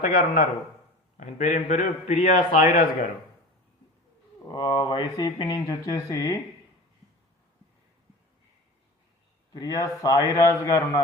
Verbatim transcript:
గారు ఉన్నారు, ఆయన పేరు ఏం పేరు పిరియా సాయిరాజ్ గారు, వైసీపీ నుంచి వచ్చేసి ప్రియా సాయిరాజ్ గారు ఉన్నారు.